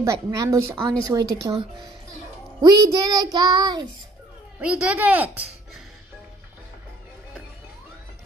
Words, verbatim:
But Rambo's on his way to kill. We did it, guys! We did it!